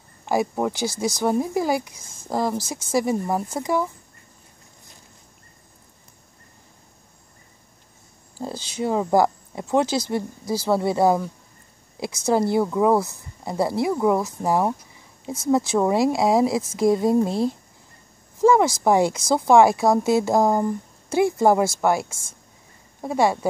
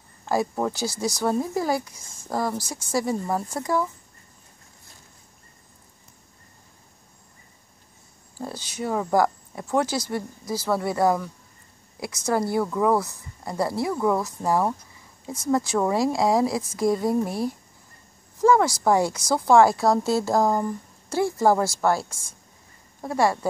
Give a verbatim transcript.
I purchased this one maybe like um, six, seven months ago. Not sure, but I purchased with this one with um extra new growth, and that new growth now it's maturing and it's giving me flower spikes. So far I counted um three flower spikes. Look at that.